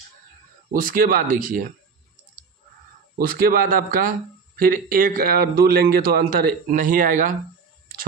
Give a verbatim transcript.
उसके बाद देखिए, उसके बाद आपका फिर एक और दो लेंगे तो अंतर नहीं आएगा,